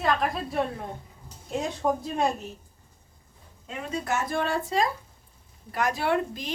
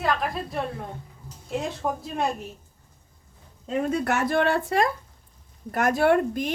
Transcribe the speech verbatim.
আকাশের জন্য এই যে সবজি ম্যাগি, এর মধ্যে গাজর আছে, গাজর, বিট